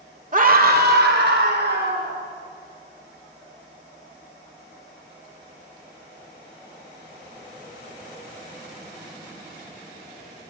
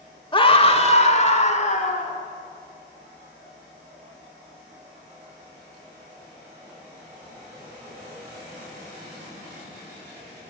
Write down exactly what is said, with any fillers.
(no speech)